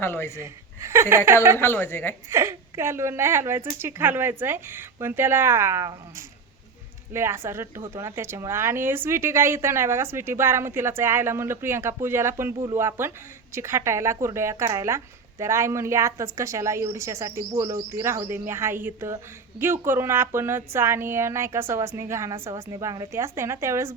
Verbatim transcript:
हलवायचंय ते काय कालवण हलवायचंय काय कालवण नाही हलवायचं चिक हलवायचंय पण त्याला लय असा रट्ट होतो ना त्याच्यामुळे आणि स्वीटी काय इथं नाही बघा स्वीटी बारामतीलाच आहे आईला म्हणलं प्रियंका पूजाला पण बोलू आपण चिक हटायला कुरड्या करायला तर आई म्हणली आताच कशाला एवढीशासाठी बोलवती राहू दे मी हाय इथं घेऊ करून आपणच आणि नाही का सवासनी घाणा सवासनी बांगड्या ते असते ना त्यावेळेस